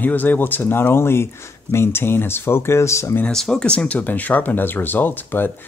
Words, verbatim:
He was able to not only maintain his focus, I mean, his focus seemed to have been sharpened as a result, but